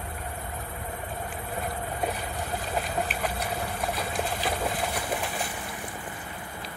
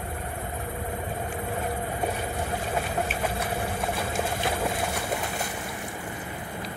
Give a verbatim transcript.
(no speech)